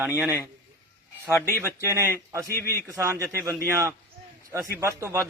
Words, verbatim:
ਆਣੀਆਂ ਨੇ। ਸਾਡੀ ਬੱਚੇ ਨੇ, ਅਸੀਂ ਵੀ ਕਿਸਾਨ ਜਥੇਬੰਦੀਆਂ ਅਸੀਂ ਵੱਧ ਤੋਂ ਵੱਧ